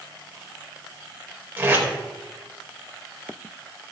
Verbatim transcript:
(no speech)